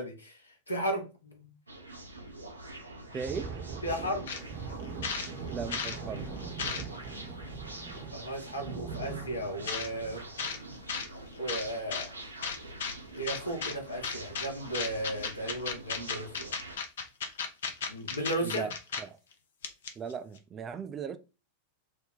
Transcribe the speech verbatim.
في حرب. في ايه؟ في حرب. لا مش في حرب. الناس حربوا في اسيا و و يقفوا كده في اسيا جنب تقريبا جنب روسيا. بيلاروسيا؟ لا لا لا يا عم بيلاروس